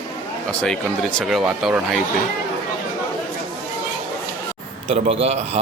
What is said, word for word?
असं एकंदरीत सगळं वातावरण आहे इथे. तर बघा, हा